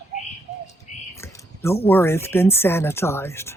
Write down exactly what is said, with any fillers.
Don't worry, it's been sanitized.